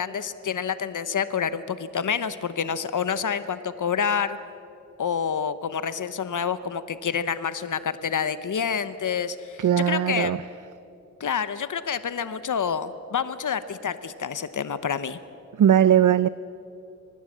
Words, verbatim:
grandes tienen la tendencia a cobrar un poquito menos porque no, o no saben cuánto cobrar, o como recién son nuevos, como que quieren armarse una cartera de clientes. Claro. Yo creo que, claro, yo creo que depende mucho, va mucho de artista a artista ese tema para mí. Vale, vale.